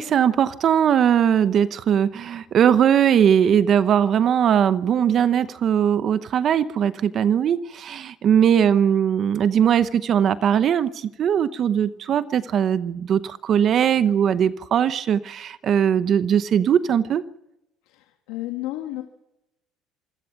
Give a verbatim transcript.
C'est important, heu, d'être, heu, heureux et et d'avoir vraiment un bon bien-être au au travail pour être épanoui. Mais, hem, dis-moi, est-ce que tu en as parlé un petit peu autour de toi, peut-être à d'autres collègues ou à des proches, heu, de de ces doutes un peu? Heu, non, non.